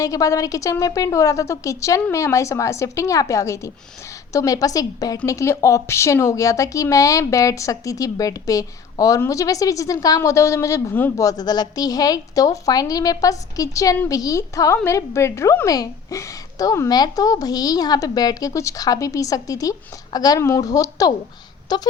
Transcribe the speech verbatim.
के बाद हमारी किचन में पेंट हो रहा था, तो किचन में हमारी स्मार्ट शिफ्टिंग यहाँ पे आ गई थी। तो मेरे पास एक बैठने के लिए ऑप्शन हो गया था कि मैं बैठ सकती थी बेड पे। और मुझे वैसे भी जिस दिन काम होता है उस दिन मुझे भूख बहुत ज़्यादा लगती है। तो फाइनली मेरे पास किचन भी था मेरे बेडरूम में, तो मैं तो भाई यहाँ पे बैठ के कुछ खा भी पी सकती थी अगर मूड हो तो। तो फिर